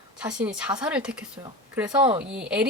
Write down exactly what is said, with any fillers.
자신이 자살을 택했어요. 그래서 이 에리